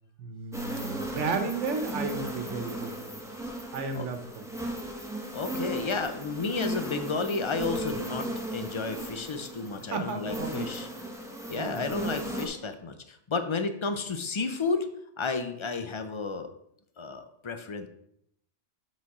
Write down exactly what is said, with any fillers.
Mm, having them, I would be grateful. I am Oh, grateful. okay, yeah. Me as a Bengali, I also do not enjoy fishes too much. I don't like fish. Yeah, I don't like fish that much. But when it comes to seafood, I I have a, a preference.